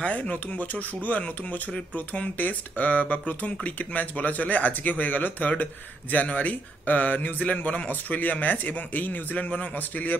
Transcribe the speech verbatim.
High, নতুন বছর শুরু আর নতুন বছরের প্রথম টেস্ট বা প্রথম ক্রিকেট ম্যাচ বলা চলে আজকে হয়ে গেল থার্ড জানুয়ারি নিউজিল্যান্ড বনাম অস্ট্রেলিয়া ম্যাচ। এবং এই নিউজিল্যান্ড বনাম অস্ট্রেলিয়া